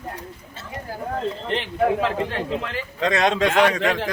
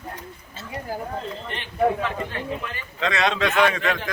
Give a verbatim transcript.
யாரும் பேசாதீங்க.